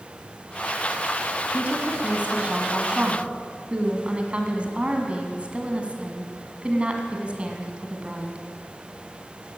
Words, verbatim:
He took the place of Jean-Valjean, who, on account of his arm being still in a sling, could not give his hand to the bride.